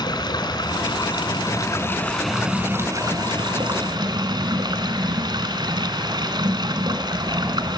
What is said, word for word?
(no speech)